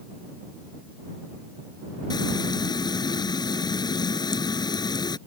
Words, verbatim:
(no speech)